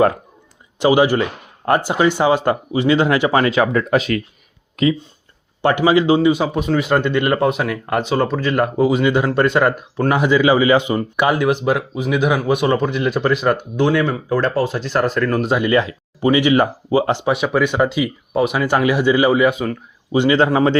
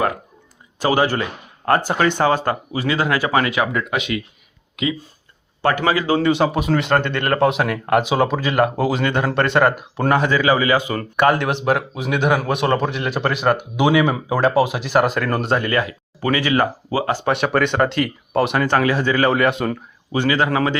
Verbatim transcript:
चौदा जुलै आज सकाळी सहा वाजता उजनी धरणाच्या पाण्याची अपडेट अशी की पाठीमागील दोन दिवसांपासून विश्रांती दिलेल्या पावसाने आज सोलापूर जिल्हा व उजनी धरण परिसरात पुन्हा हजेरी लावलेली असून काल दिवसभर उजनी धरण व सोलापूर जिल्ह्याच्या परिसरात दोन एम एम एवढ्या पावसाची सरासरी नोंद झालेली आहे। पुणे जिल्हा व आसपासच्या परिसरातही पावसाने चांगली हजेरी लावली असून उजनी धरणामध्ये